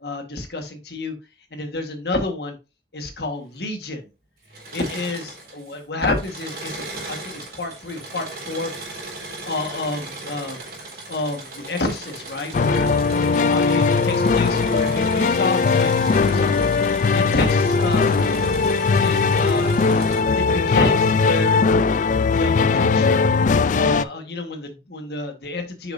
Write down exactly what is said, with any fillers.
uh, discussing to you. And then there's another one. It's called Legion. It is what, what happens is, is I think it's part three, part four uh, of, uh, of The Exorcist, right? Uh, it, it takes place where it, it's all, it takes uh, it, uh, it begins where uh, you know when the when the the entity